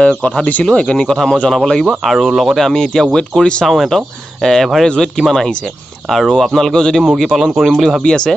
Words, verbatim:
কথা দিছিলোঁ এইখিনি কথা মই জনাব লাগিব আৰু লগতে আমি এতিয়া ৱেট কৰি চাওঁ হেতক এভাৰেজ ৱেট কিমান আহিছে আৰু আপোনালোকেও যদি মুৰ্গী পালন কৰিম বুলি ভাবি আছে